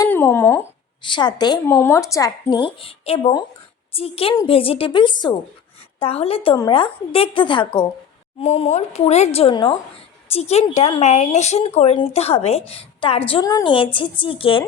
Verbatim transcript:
মোমো সাথে মোমোর চাটনি এবং চিকেন ভেজিটেবল স্যুপ। তাহলে তোমরা দেখতে থাকো। মোমোর পুরের জন্য চিকেনটা ম্যারিনেশন করে নিতে হবে। তার জন্য নিয়েছি চিকেন